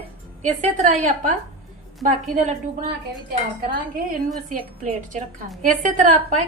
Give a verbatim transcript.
ਇਸੇ ਤਰ੍ਹਾਂ ਹੀ ਆਪਾਂ ਬਾਕੀ ਦੇ ਲੱਡੂ ਬਣਾ ਕੇ ਵੀ ਤਿਆਰ ਕਰਾਂਗੇ। ਇਹਨੂੰ ਅਸੀਂ ਇੱਕ ਪਲੇਟ 'ਚ ਰੱਖਾਂਗੇ। ਇਸੇ ਤਰ੍ਹਾਂ ਆਪਾਂ